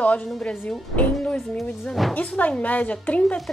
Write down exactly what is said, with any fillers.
no Brasil em dois mil e dezenove. Isso dá em média trinta e três